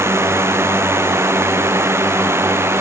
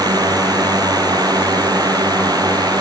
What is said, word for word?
(no speech)